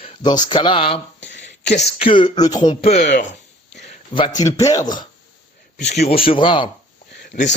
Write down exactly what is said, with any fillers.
Dans ce cas-là, qu'est-ce que le trompeur va-t-il perdre, puisqu'il recevra les